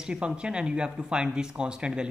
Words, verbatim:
function and you have to find this constant value.